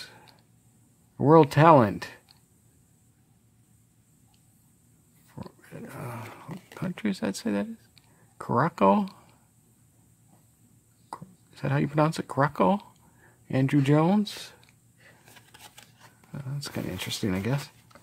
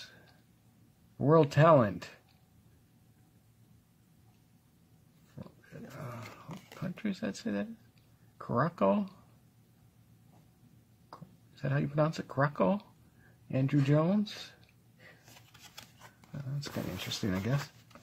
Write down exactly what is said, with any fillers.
World Talent. Uh, what country does that say that is? Caraco? Is that how you pronounce it? Caraco? Andrew Jones? Uh, that's kind of interesting, I guess.